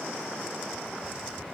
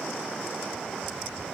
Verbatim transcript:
(no speech)